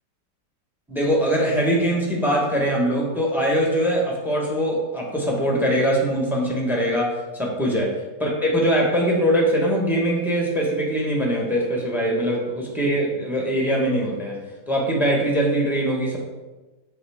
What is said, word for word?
देखो, अगर heavy games की बात करें हम लोग, तो आईओएस जो है ऑफ कोर्स वो आपको सपोर्ट करेगा, स्मूथ फंक्शनिंग करेगा, सब कुछ है। पर देखो, जो एप्पल के प्रोडक्ट्स है ना, वो गेमिंग के स्पेसिफिकली नहीं बने होते, स्पेसिफाई मतलब उसके एरिया में नहीं होते हैं। तो आपकी बैटरी जल्दी ड्रेन होगी,